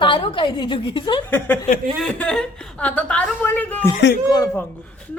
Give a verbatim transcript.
તારું કહી દીધું કિશન આ તો તારું બોલી ગયું કોણ ફાંગુ